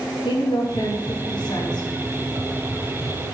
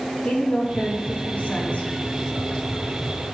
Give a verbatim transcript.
Ele não quer me ter que usar isso.